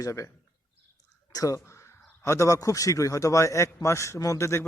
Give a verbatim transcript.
যাবে। তো হয়তোবা খুব শীঘ্রই, হয়তোবা এক মাসের মধ্যে দেখবেন